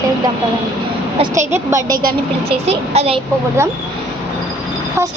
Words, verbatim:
చేద్దాం పదండి. ఫస్ట్ అయితే బర్త్డే కానీ పిలిచేసి అది అయిపోదాం. ఫస్ట్